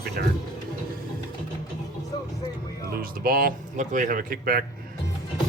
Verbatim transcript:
Return. Lose the ball. Luckily, I have a kickback.